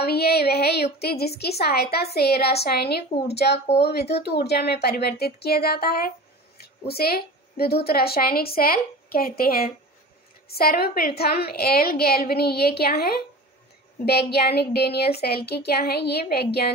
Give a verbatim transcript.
अवयव वह युक्ति जिसकी सहायता से रासायनिक ऊर्जा को विद्युत ऊर्जा में परिवर्तित किया जाता है उसे विद्युत रासायनिक सेल कहते हैं। सर्वप्रथम एल गैल्वनी, ये क्या है? वैज्ञानिक डेनियल सेल की क्या है? ये वैज्ञानिक